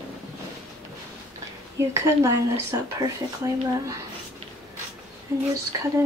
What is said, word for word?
You could line this up perfectly, but and just cut it